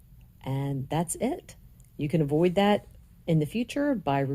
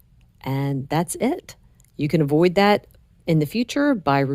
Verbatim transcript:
And that's it. You can avoid that in the future by